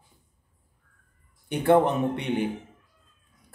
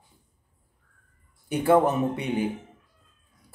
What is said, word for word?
ikaw ang mupili